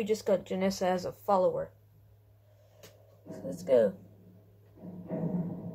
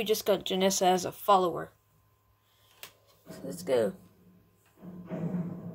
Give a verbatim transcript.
We just got Janessa as a follower. So let's go.